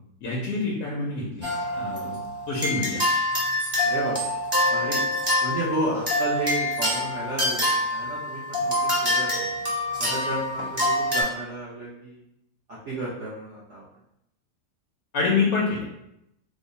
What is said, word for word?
याची रिटायरमेंट घेतली social media. अरे वा, भारी. म्हणजे हो, आजकाल हे कॉमन व्हायला लागले आहे ना. तुम्ही पण नोटीस केलं बऱ्याच जणांना म्हणजे खूप जाणवायला लागलं की अति करतोय म्हणून आता आपण. आणि मी पण केलं.